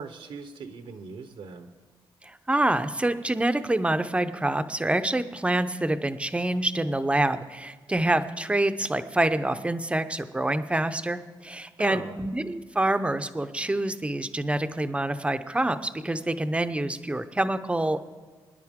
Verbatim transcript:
Choose to even use them? Ah, so genetically modified crops are actually plants that have been changed in the lab to have traits like fighting off insects or growing faster. And Oh, many farmers will choose these genetically modified crops because they can then use fewer chemical